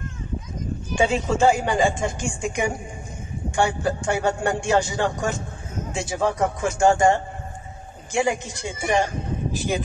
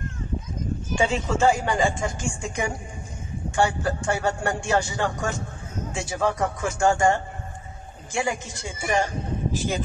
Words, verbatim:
تريكو دائما التركيز دكن تايبت منديا جنا كرد دجواكا كردادا جلكي چترا